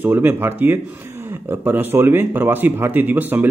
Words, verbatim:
सोलहवें भारतीय पर सोलहवें प्रवासी भारतीय दिवस सम्मेलन